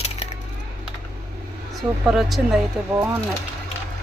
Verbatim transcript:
Super వచ్చింది, అయితే బాగున్నాయి.